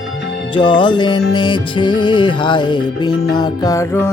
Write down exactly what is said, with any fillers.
জল এনেছে হায় বিনা কারণ